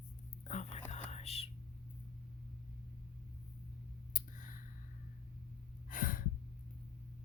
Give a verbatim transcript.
Oh my gosh.